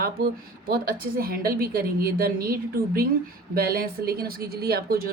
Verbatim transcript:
आप बहुत अच्छे से हैंडल भी करेंगे। The need to bring balance, लेकिन उसके लिए आपको